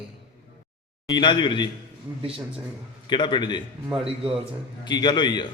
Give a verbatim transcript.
ਕੀ ਨਾਂ ਜੀ ਵੀਰ ਜੀ? ਬਿਸ਼ਨ ਸਿੰਘ। ਕਿਹੜਾ ਪਿੰਡ ਜੀ? ਮਾੜੀ ਗੌਰ ਸਿੰਘ। ਕੀ ਗੱਲ ਹੋਈ ਆ?